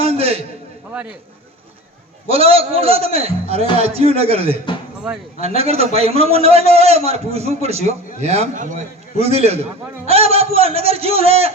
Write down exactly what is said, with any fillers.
દે હવારે બોલો કોણ છો તમે? અરે આચ્યું નગર દે હવારે આ નગર તો ભાઈ હમણાં મો નવાઈ નો મારે પૂછવું પડશે એમ પૂછી લેજો. અરે બાપુ આ નગર જીવ છે